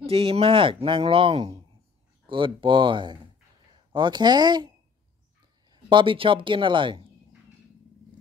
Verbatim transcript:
ดีมากนั่งลง good boy โอเคบอบบี้ชอบกินอะไร